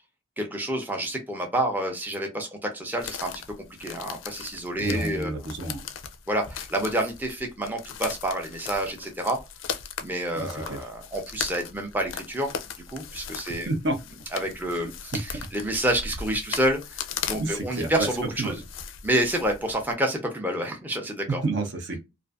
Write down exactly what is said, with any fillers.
Quelque chose enfin, je sais que pour ma part, heu, si j'avais pas ce contact social, ce serait un petit peu compliqué, hein. Après, c'est Non, s'isoler, on en heu, a besoin. voilà. La modernité fait que maintenant tout passe par les messages et cetera, mais heu, Ouais, c'est clair. en plus, ça aide même pas à l'écriture, du coup, puisque c'est Non. avec le les messages qui se corrigent tout seuls, donc heu, C'est on y clair, perd ouais, sur c'est pas beaucoup de plus mal. choses. Mais c'est vrai, pour certains cas, c'est pas plus mal, ouais, je suis assez d'accord. Non, ça c'est